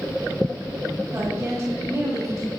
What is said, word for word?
But yet, merely to